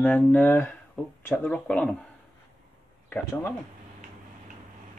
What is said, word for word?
And then uh, we'll check the Rockwell on them. Catch you on that one.